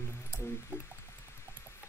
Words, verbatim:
Thank you.